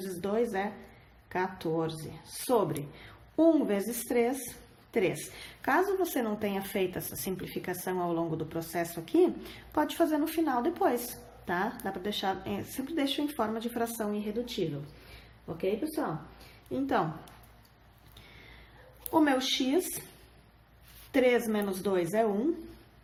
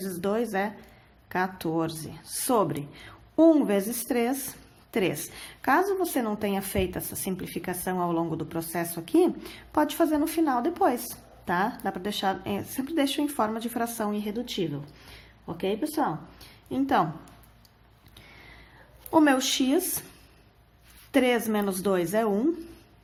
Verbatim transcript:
vezes dois é quatorze, sobre um vezes três, três. Caso você não tenha feito essa simplificação ao longo do processo aqui, pode fazer no final depois, tá? Dá para deixar, é, sempre deixo em forma de fração irredutível, ok, pessoal? Então, o meu x, três menos dois é um,